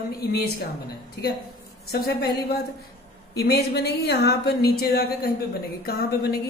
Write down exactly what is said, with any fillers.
हम इमेज कहाँ बनाए, ठीक है। सबसे पहली बात, इमेज बनेगी यहाँ पर नीचे जाकर कहीं पे बनेगी, कहाँ पे बनेगी,